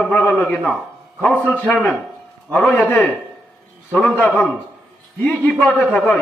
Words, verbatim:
Bragalagina, Council Chairman, Aroyade, Solondakan, Yiki Party Taka.